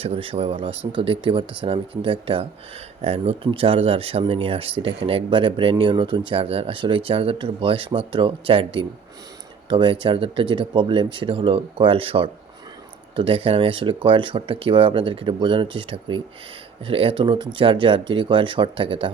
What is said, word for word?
আশা করি সবাই ভালো আছেন। তো দেখতে পারতেছেন আমি কিন্তু একটা নতুন চার্জার সামনে নিয়ে আসছি। দেখেন একবারে ব্র্যান্ড নিউ নতুন চার্জার। আসলে এই চার্জারটার বয়স মাত্র চার দিন, তবে চার্জারটা যেটা প্রবলেম সেটা হলো কয়েল শর্ট। তো দেখেন আমি আসলে কয়েল শর্টটা কীভাবে আপনাদেরকে একটু বোঝানোর চেষ্টা করি। আসলে এত নতুন চার্জার যদি কয়েল শর্ট থাকে তাহলে